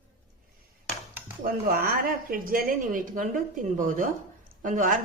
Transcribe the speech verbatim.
ಒಂದು ವಾರ ಫ್ರಿಡ್ಜಲ್ಲಿ ನೀವು ಇಟ್ಕೊಂಡು ತಿನ್ಬೋದು. ಒಂದು ವಾರ